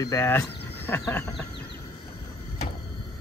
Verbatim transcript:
bad.